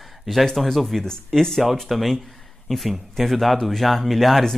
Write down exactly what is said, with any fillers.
já estão resolvidas. Esse áudio também, enfim, tem ajudado já milhares